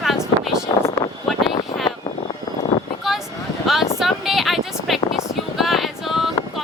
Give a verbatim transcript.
transformations what I have, because uh, someday I just practice yoga as a